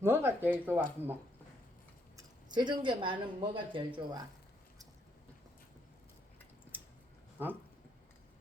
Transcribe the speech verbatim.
뭐가 제일 좋아? 뭐 들은 게 많은 뭐가 제일 좋아? 어?